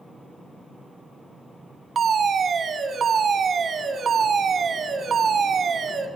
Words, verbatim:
(no speech)